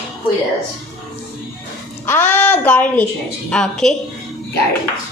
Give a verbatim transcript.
What else? Ah, garlic. Okay. Garlic.